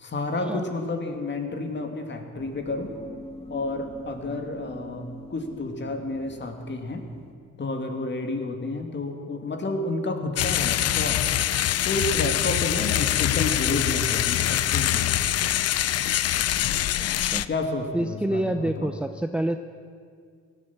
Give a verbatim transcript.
सारा अच्छा। कुछ मतलब इन्वेंटरी मैं अपनी फैक्ट्री पे करूँ। और अगर अ, कुछ दो चार मेरे साथ के हैं, तो अगर वो रेडी होते हैं तो उ- मतलब उनका खुद का रैपटॉप है। तो उस लैपटॉप पे मैं स्पेशल वीडियो देख रही हूँ अच्छी सी। अच्छा, क्या तो सोचते हो इस इसके लिए बारे यार में देखो, बताओ। सबसे पहले